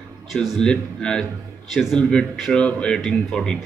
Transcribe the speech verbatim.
Chislett, uh, Chislett eighteen fourteen.